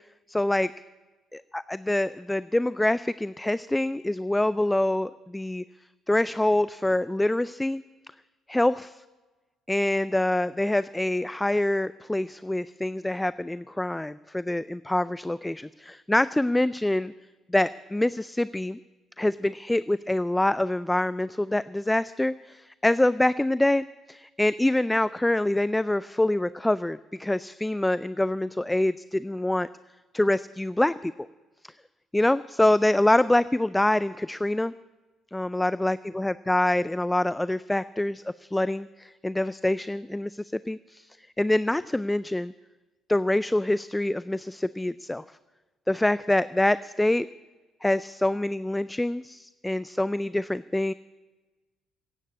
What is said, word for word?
So like I- the the demographic in testing is well below the threshold for literacy, health, and uh, they have a higher place with things that happen in crime for the impoverished locations. Not to mention that Mississippi has been hit with a lot of environmental da- disaster as of back in the day. And even now, currently, they never fully recovered because FEMA and governmental aids didn't want to rescue black people. You know, so they a lot of black people died in Katrina. Um, a lot of black people have died in a lot of other factors of flooding and devastation in Mississippi. And then, not to mention the racial history of Mississippi itself. The fact that that state has so many lynchings and so many different things.